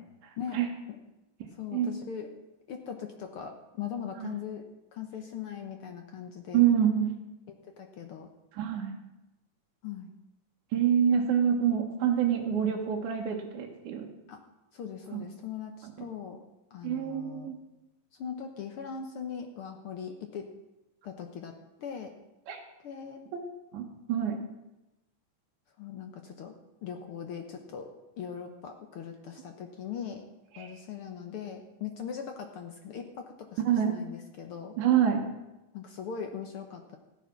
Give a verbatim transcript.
ね、そう、私行った時とかまだまだ完成、完成しないみたいな感じで言ってたけど、はい、はい、えー、じゃあそれはもう完全にご旅行プライベートでっていう。あ、そうですそうです。友達とあの、えー、その時フランスにワーホリ行ってた時だって、で、はい、そうなんかちょっと旅行でちょっとヨーロッパぐるっとした時にバルセロナでめっちゃ短かったんですけど、一泊とかしかしないんですけど、はい、なんかすごい面白かった